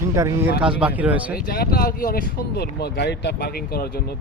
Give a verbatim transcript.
Fingering এর কাজ বাকি রয়েছে। এই জায়গাটা আর কি অনেক সুন্দর গাড়িটা পার্কিং করার জন্য।